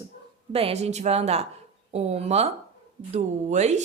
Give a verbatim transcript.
Bem, a gente vai andar uma, duas...